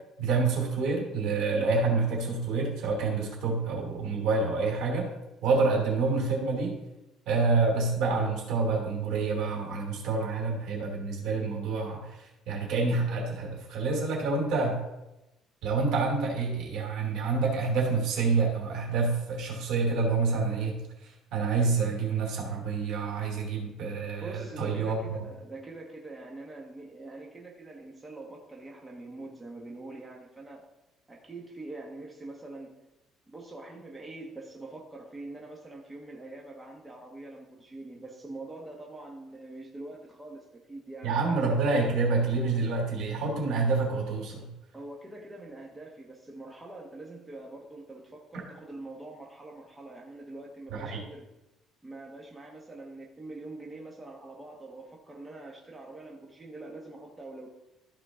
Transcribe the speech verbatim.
بتعمل سوفت وير لاي حد محتاج سوفت وير، سواء كان ديسكتوب او موبايل او اي حاجه، واقدر اقدم لهم الخدمه دي. آه بس بقى على مستوى بقى الجمهوريه بقى وعلى مستوى العالم، هيبقى بالنسبه لي الموضوع يعني كاني حققت الهدف. خليني اسالك، لو انت لو انت عندك ايه، يعني عندك اهداف نفسيه او اهداف شخصيه كده، اللي هو مثلا ايه، انا عايز اجيب لنفسي عربيه، عايز اجيب آه بص، ده كده طياره. كده ده كده كده يعني انا يعني كده كده الانسان لو بطل يحلم يموت زي ما بنقول يعني. فانا اكيد في يعني نفسي مثلا، بص هو حلم بعيد بس بفكر فيه، ان انا مثلا في يوم من الايام ابقى عندي عربيه لامبورجيني. بس الموضوع ده طبعا مش دلوقتي خالص اكيد يا يعني، عم بس ربنا يكرمك، ليه مش دلوقتي؟ ليه؟ حط من اهدافك وهتوصل. هو كده كده من اهدافي. بس المرحله انت لازم تبقى برضو انت بتفكر تاخد الموضوع مرحله مرحله. يعني انا دلوقتي ما ده بقاش قادر، حقيقي. ما بقاش معايا مثلا اتنين مليون جنيه مثلا على بعض وابقى بفكر ان انا اشتري عربيه لامبورجيني. لا، لازم احط اولويات.